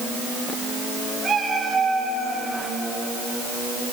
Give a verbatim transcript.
(no speech)